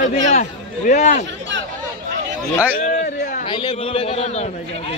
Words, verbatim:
Rian, Rian. Rian.